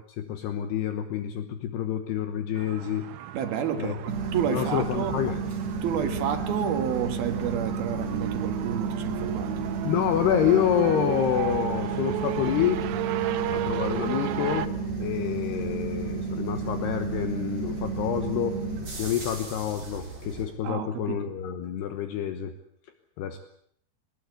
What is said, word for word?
se possiamo dirlo, quindi sono tutti prodotti norvegesi. Beh, bello, però tu l'hai fatto, tu l'hai fatto o sai per te l'ha raccontato qualcuno, ti sei informato? No, vabbè, io sono stato lì a trovare un amico e sono rimasto a Bergen, ho fatto Oslo, mio amico abita a Oslo, che si è sposato ah, con un norvegese, adesso